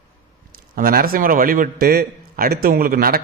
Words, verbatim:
அந்த நரசிம்மரை வழிபட்டு அடுத்து உங்களுக்கு நடக்க